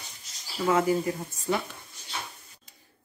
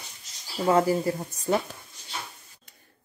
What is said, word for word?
دابا غادي ندير هاد السلق.